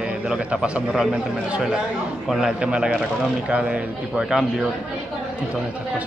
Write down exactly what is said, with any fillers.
de lo que está pasando realmente en Venezuela con el tema de la guerra económica, del tipo de cambio y todas estas cosas.